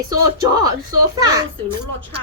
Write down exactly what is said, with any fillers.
โซจอโซฟาสื่อรู้รสชาติ